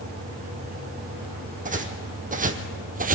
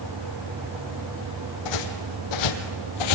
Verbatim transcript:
(no speech)